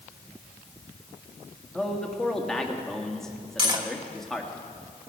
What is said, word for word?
Oh, the poor old bag of bones, said another, whose heart